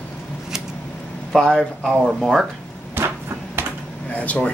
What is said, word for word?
five hour mark. And so